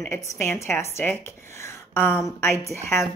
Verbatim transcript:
It's fantastic. Um, I have